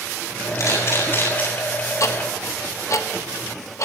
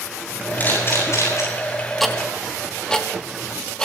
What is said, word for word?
(no speech)